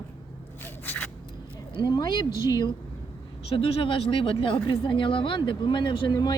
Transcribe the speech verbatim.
Немає бджіл, що дуже важливо для обрізання лаванди, бо в мене вже немає